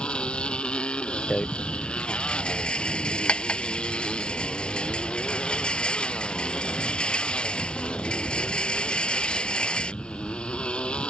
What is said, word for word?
Okay.